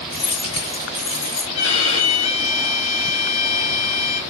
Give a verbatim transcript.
(no speech)